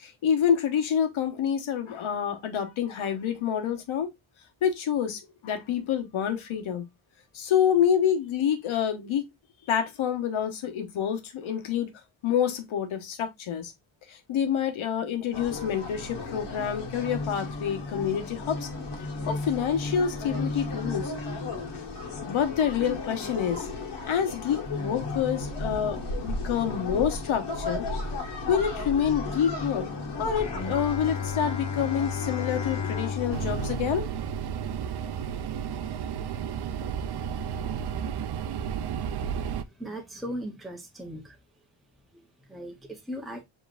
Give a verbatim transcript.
Even traditional companies are uh, adopting hybrid models now, which shows that people want freedom. So maybe geek, uh, geek platform will also evolve to include more supportive structures. They might uh, introduce mentorship program, career pathway, community hubs, or financial stability tools. But the real question is, as gig workers uh, become more structured, will it remain gig work or it, uh, will it start becoming similar to traditional jobs again? That's so interesting. Like, if you add